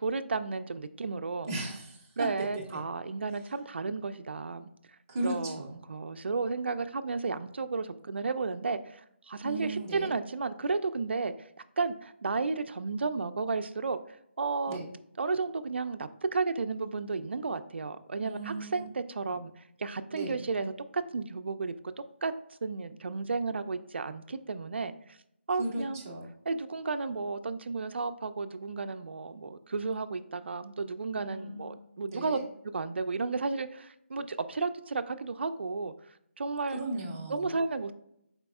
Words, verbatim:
불을 닦는 좀 느낌으로 '그래 네네네. 다 인간은 참 다른 것이다.' 그런 그렇죠. 것으로 생각을 하면서 양쪽으로 접근을 해 보는데 아 사실 음 쉽지는 네. 않지만 그래도 근데 약간 나이를 점점 먹어갈수록 어 네. 어느 정도 그냥 납득하게 되는 부분도 있는 것 같아요. 왜냐하면 학생 음. 때처럼 이게 같은 네. 교실에서 똑같은 교복을 입고 똑같은 경쟁을 하고 있지 않기 때문에 아 그냥 그렇죠. 예 누군가는 뭐 어떤 친구는 사업하고 누군가는 뭐 뭐 교수하고 있다가 또 누군가는 뭐 음 뭐 누가 더 네. 비교가 안 되고 이런 게 사실 뭐 엎치락뒤치락하기도 하고 정말 너무 그럼요. 삶의 모